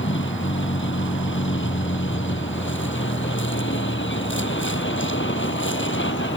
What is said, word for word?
(no speech)